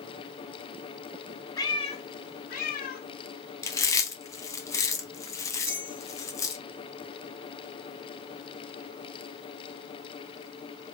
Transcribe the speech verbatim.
(no speech)